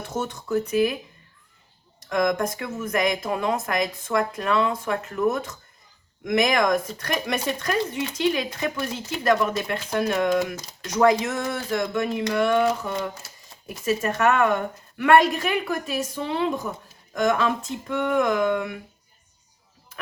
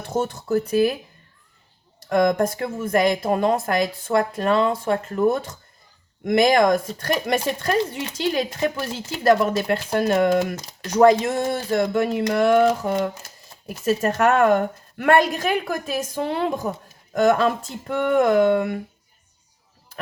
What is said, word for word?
votre autre côté, euh, parce que vous avez tendance à être soit l'un, soit l'autre. Mais euh, c'est très, mais c'est très utile et très positif d'avoir des personnes euh, joyeuses, euh, bonne humeur, euh, et cetera. Euh, malgré le côté sombre, euh, un petit peu... Euh,